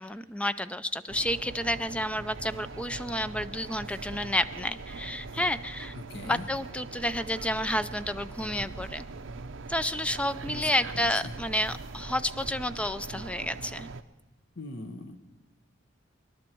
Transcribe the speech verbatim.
নয় টা দশ টা। তো সেই ক্ষেত্রে দেখা যায় আমার বাচ্চা আবার ওই সময় আবার দুই ঘন্টার জন্য ন্যাপ নেয়। হ্যাঁ? ওকে। বাচ্চা উঠতে, উঠতে দেখা যায় যে আমার হাসব্যান্ড আবার ঘুমিয়ে পড়ে। তো আসলে সব মিলিয়ে বুঝতে একটা পেরেছি। মানে হচপচের মতো অবস্থা হয়ে গেছে। হুম।